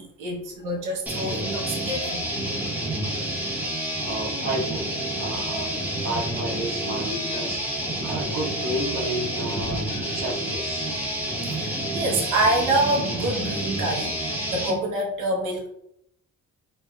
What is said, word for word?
It was just so intoxicating. Uh, Friday, uh, bad night is fun because a good green curry uh, chef dish. Yes, I love a good green curry. The coconut uh, milk